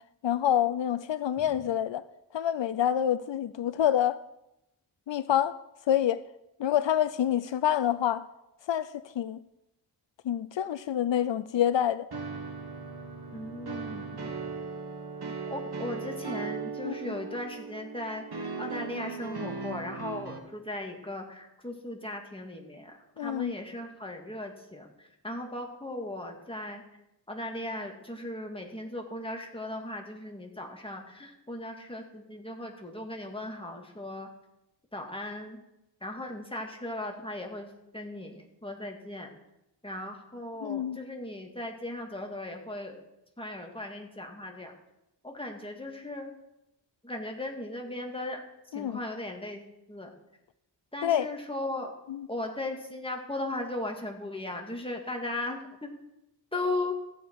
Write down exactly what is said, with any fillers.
然后那种千层面之类的，他们每家都有自己独特的秘方，所以如果他们请你吃饭的话，算是挺挺正式的那种接待的。嗯，我我之前就是有一段时间在澳大利亚生活过，然后我住在一个住宿家庭里面，他们也嗯是很热情，然后包括我在澳大利亚，就是每天坐公交车的话，就是你早上公交车司机就会主动跟你问好，说早安，然后你下车了，他也会跟你说再见。然后就嗯是你在街上走着走着也会突然有人过来跟你讲话，这样我感觉就是我感觉跟你那边的情况有嗯，点类似，但是对，说嗯我在新加坡的话就完全不一样，就是大家都